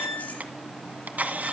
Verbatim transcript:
(no speech)